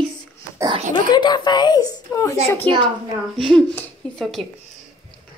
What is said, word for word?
Look at that face. Oh, he's, he's so like, cute. No, no. He's so cute.